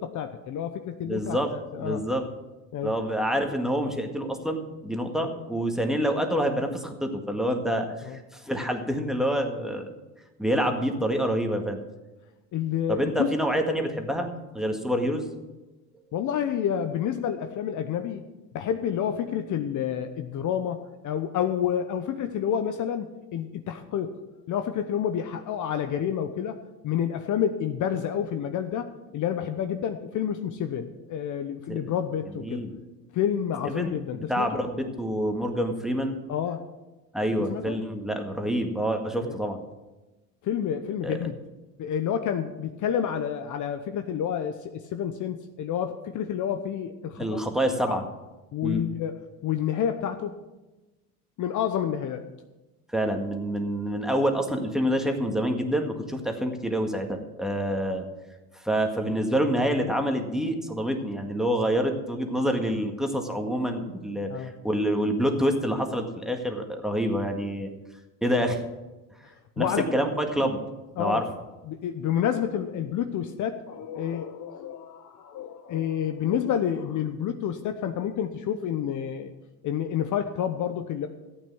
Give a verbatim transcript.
بتاعتك اللي هو فكره ان بالظبط بالظبط يعني لو بقى عارف ان هو مش هيقتله اصلا، دي نقطه، وثانيا لو قتله هيبقى نفذ خطته، فاللي هو انت في الحالتين اللي هو بيلعب بيه بطريقه رهيبه يا فندم. طب انت في نوعيه تانية بتحبها غير السوبر هيروز؟ والله بالنسبه للافلام الاجنبي بحب اللي هو فكره الدراما او او او فكره اللي هو مثلا التحقيق، اللي هو فكره ان هم بيحققوا على جريمه وكده. من الافلام البارزه قوي في المجال ده اللي انا بحبها جدا فيلم اسمه سيفن لبراد بيت وكده، فيلم عظيم جدا بتاع براد بيت ومورجان فريمان. اه ايوه فيلم لا رهيب، اه شفته طبعا. فيلم فيلم جميل اللي هو كان بيتكلم على على فكره اللي هو السيفن سينس، اللي هو فكره اللي هو في الخطايا السبعه والنهايه بتاعته من اعظم النهايات فعلا. من من من اول اصلا الفيلم ده شايفه من زمان جدا، وكنت شفت افلام كتير قوي ساعتها. آه فبالنسبه له النهايه اللي اتعملت دي صدمتني، يعني اللي هو غيرت وجهه نظري للقصص عموما، والبلوت تويست اللي حصلت في الاخر رهيبه. يعني ايه ده يا اخي؟ نفس الكلام فايت كلاب لو عارفه. بمناسبه البلوت تويستات، إيه إيه بالنسبه للبلوت تويستات، فانت ممكن تشوف ان ان ان فايت كلاب برضو